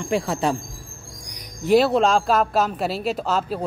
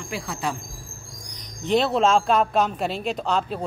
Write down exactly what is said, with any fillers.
पे ख़त्म। ये गुलाब का आप काम करेंगे तो आपके